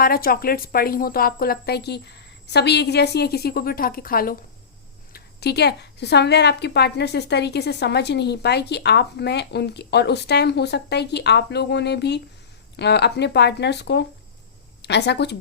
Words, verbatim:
सारा चॉकलेट्स पड़ी हो तो आपको लगता है कि सभी एक जैसी हैं, किसी को भी उठा के खा लो, ठीक है। तो समवेयर आपके पार्टनर्स इस तरीके से समझ नहीं पाए कि आप मैं उनकी, और उस टाइम हो सकता है कि आप लोगों ने भी अपने पार्टनर्स को ऐसा कुछ